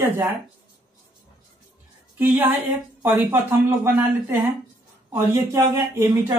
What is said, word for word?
किया जाए कि यह एक परिपथ हम लोग बना लेते हैं और ये क्या हो गया, ए मीटर